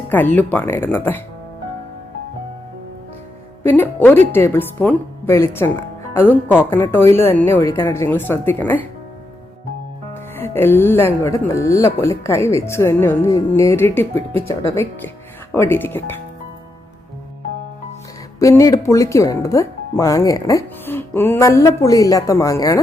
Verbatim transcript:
കല്ലുപ്പാണ് ഇടുന്നത്. പിന്നെ ഒരു ടേബിൾ സ്പൂൺ വെളിച്ചെണ്ണ, അതും കോക്കനട്ട് ഓയിൽ തന്നെ ഒഴിക്കാനായിട്ട് നിങ്ങൾ ശ്രദ്ധിക്കണേ. എല്ലാം കൂടെ നല്ല പോലെ കൈ വെച്ച് തന്നെ ഒന്ന് ഞെരടി പിടിപ്പിച്ച് അവിടെ വെക്കുക, അവിടെ ഇരിക്കട്ടെ. പിന്നീട് പുളിക്ക് വേണ്ടത് മാങ്ങയാണ്. നല്ല പുളി ഇല്ലാത്ത മാങ്ങയാണ്.